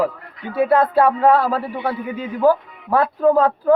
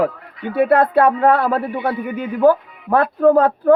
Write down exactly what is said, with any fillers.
কিন্তু এটা আজকে আমরা আমাদের দোকান থেকে দিয়ে দিব মাত্র মাত্র